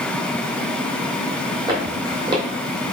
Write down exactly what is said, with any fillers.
(no speech)